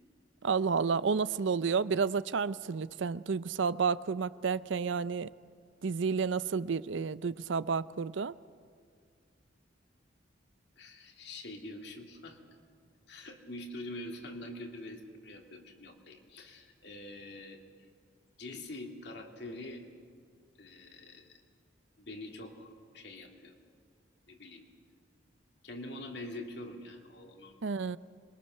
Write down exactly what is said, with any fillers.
Allah Allah, o nasıl oluyor? Biraz açar mısın lütfen? Duygusal bağ kurmak derken yani diziyle nasıl bir e, duygusal bağ kurdu? Şey diyormuşum. Uyuşturucu mevzularından kötü bir espri yapıyormuşum. Yok değil. Ee, Jesse karakteri e, beni çok şey yapıyor. Ne bileyim. Kendimi ona benzetiyorum yani. O onun Ha.